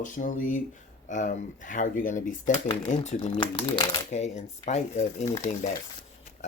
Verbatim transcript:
emotionally, um, how you're going to be stepping into the new year, okay? In spite of anything that's